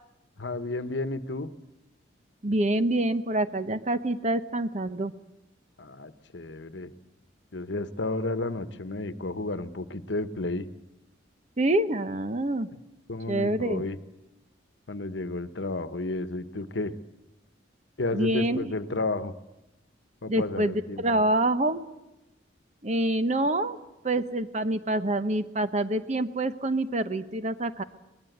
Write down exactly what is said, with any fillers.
Ah, bien, bien, ¿y tú? Bien, bien, por acá ya casita descansando. Ah, chévere. Yo sí a esta hora de la noche me dedico a jugar un poquito de Play, ¿Sí? Ah, como mi chévere. hobby, cuando llego el trabajo y eso. ¿Y tú qué? ¿Qué haces después Bien, del trabajo? Para pasar después el del tiempo. trabajo, eh, no, pues el, pa- mi pasar, mi pasar de tiempo es con mi perrito ir a sacar.